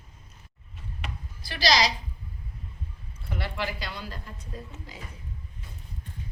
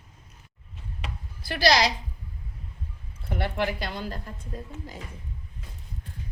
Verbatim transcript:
ছুটে আয়। খোলার পরে কেমন দেখাচ্ছে দেখুন, এই যে